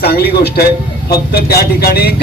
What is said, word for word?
चांगली गोष्ट आहे. फक्त त्या ठिकाणी